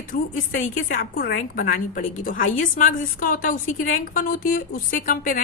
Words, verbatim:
Through इस तरीके से आपको रैंक बनानी पड़ेगी। तो हाईएस्ट मार्क्स जिसका होता है उसी की रैंक वन होती है, उससे कम पे